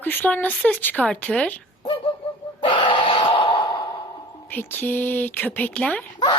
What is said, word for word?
Kuşlar nasıl ses çıkartır? Peki köpekler?